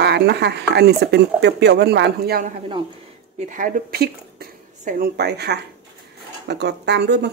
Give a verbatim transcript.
หวานนะคะอันนี้จะเป็นเปรี้ยวๆหวานๆของเย้านะคะพี่น้องปิดท้ายด้วยพริกใส่ลงไปค่ะแล้วก็ตามด้วยมะ